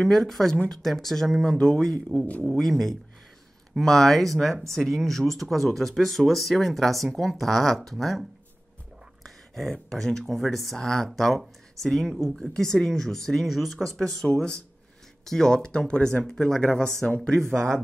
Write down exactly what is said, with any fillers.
Primeiro que faz muito tempo que você já me mandou o, o, o e-mail, mas, né, seria injusto com as outras pessoas se eu entrasse em contato, né, é, pra gente conversar e tal. Seria, o que seria injusto? Seria injusto com as pessoas que optam, por exemplo, pela gravação privada